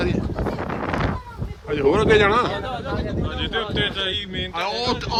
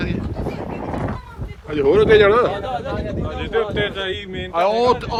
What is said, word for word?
ਅਜੇ ਹੋਰ ਅੱਗੇ ਜਾਣਾ ਅਜੇ ਤੇ ਉੱਤੇ ਜਾਈ ਮੇਨ